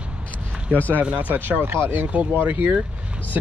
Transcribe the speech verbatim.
You also have an outside shower with hot and cold water here.